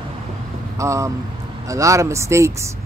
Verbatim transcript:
Um, a lot of mistakes